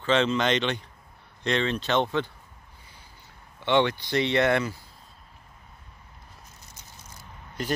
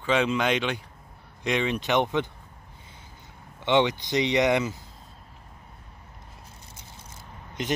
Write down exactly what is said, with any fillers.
Chrome Madeley here in Telford. Oh, it's the um,